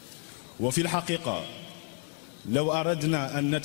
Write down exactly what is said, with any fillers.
وفي الحقيقة لو أردنا أن